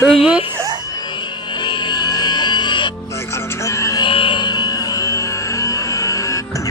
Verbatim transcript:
너의 가로채?